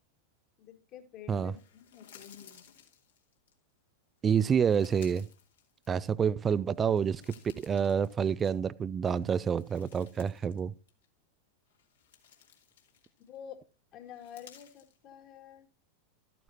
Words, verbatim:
दिख के पेट हाँ। भरता है लेकिन नहीं। इजी है वैसे ये। ऐसा कोई फल बताओ जिसके पे- अ, फल के अंदर कुछ दांत जैसे होता है, बताओ क्या है वो। वो अनार हो सकता है।